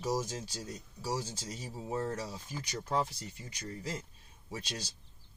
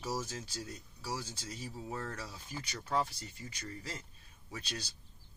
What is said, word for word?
goes into the goes into the Hebrew word uh, future prophecy, future event, which is